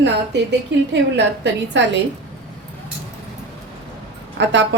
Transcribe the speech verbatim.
ना ते देखील ठेवलात तरी चालेल. आता आपण